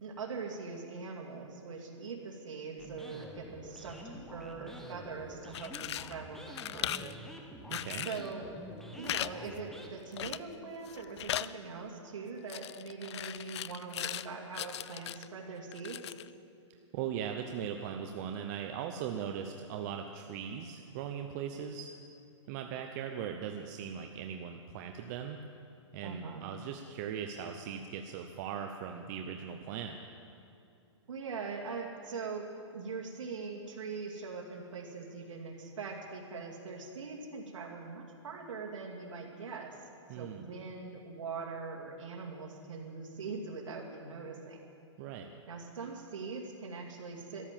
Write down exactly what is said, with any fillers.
And others use animals, which eat the seeds so that they get stuffed fur or feathers to help them travel through the desert. Okay. So, you know, is it the tomato plants or was there something else too that maybe made you want to learn about how plants spread their seeds? Well, yeah, the tomato plant was one, and I also noticed a lot of trees growing in places in my backyard where it doesn't seem like anyone planted them. And Uh-huh. I was just curious how seeds get so far from the original plant. Well, yeah, I, so you're seeing trees show up in places you didn't expect because their seeds can travel much farther than you might guess. So Hmm, wind, water, or animals can move seeds without you noticing. right. Now, some seeds can actually sit